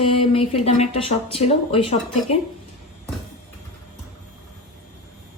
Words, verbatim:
মেহফিল নামে একটা শপ ছিল, ওই শপ থেকে